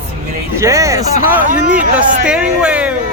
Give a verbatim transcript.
Yes! No, you need the steering wheel!